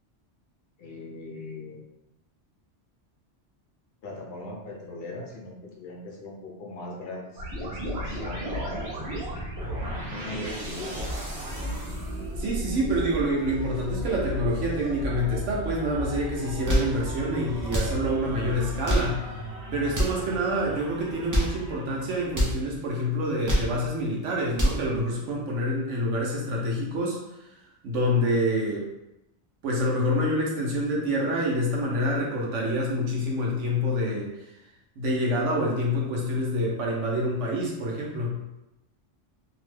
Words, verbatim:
eh, plataformas petroleras, sino que tuvieron que ser un poco más grandes y expansar la, una electricidad. Sí, sí, sí, pero digo, lo, lo importante es que la tecnología técnicamente está, pues nada más sería que se hiciera la inversión y, y hacerlo a una mayor escala. Pero esto más que nada yo creo que tiene mucha importancia en cuestiones, por ejemplo, de, de bases militares, ¿no? Que a lo mejor se pueden poner en, en lugares estratégicos donde pues a lo mejor no hay una extensión de tierra y de esta manera recortarías muchísimo el tiempo de, de llegada o el tiempo en cuestiones de para invadir un país, por ejemplo.